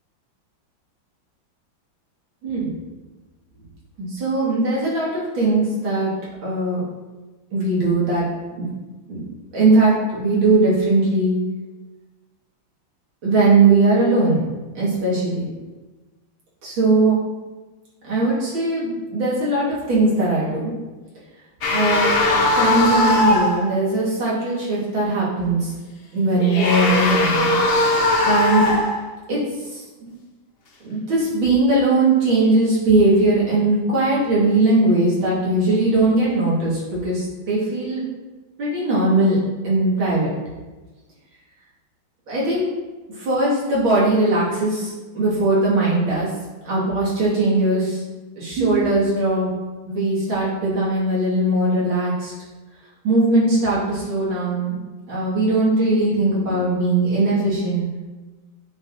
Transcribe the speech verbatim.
So there's a lot of things that uh, we do that, in fact, we do differently when we are alone, especially. So I would say there's a lot of things that I do. Uh, times when I'm alone, there's a subtle shift that happens when you're alone. And it's this being alone changes behavior in quite revealing ways that usually don't get noticed because they feel pretty normal in private. I think first the body relaxes before the mind does. Our posture changes, shoulders drop, we start becoming a little more relaxed, movements start to slow down. Uh, we don't really think about being inefficient.